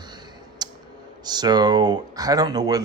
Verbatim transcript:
So I don't know whether